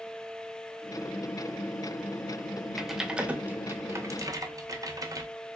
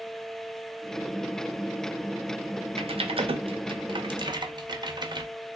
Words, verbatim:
(no speech)